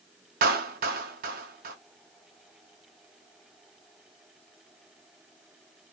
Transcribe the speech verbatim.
(no speech)